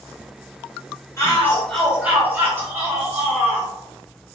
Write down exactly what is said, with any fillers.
Ow, ow, ow, ow, ow, ow.